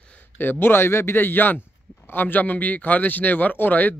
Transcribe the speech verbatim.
E, burayı ve bir de yan amcamın bir kardeşinin evi var. Orayı